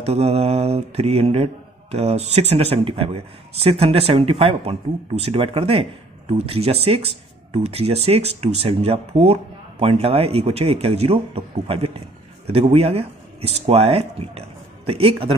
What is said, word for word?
तो three hundred six hundred seventy five हो गया, six hundred seventy five upon two, to से divide कर दें, टू थ्री जा सिक्स, टू थ्री जा सिक्स, टू सेवन जा फोर, पॉइंट लगाए, एक बचेगा, एक क्या जीरो, तो टू फाइव जा टेन। तो देखो वही आ गया स्क्वायर मीटर। तो एक अदर